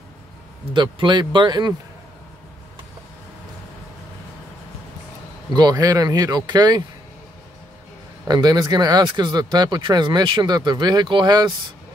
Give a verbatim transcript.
the play button. Go ahead and hit OK. And then it's gonna ask us the type of transmission that the vehicle has.